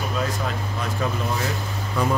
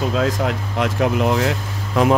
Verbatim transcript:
तो गाइस आज आज का ब्लॉग है हम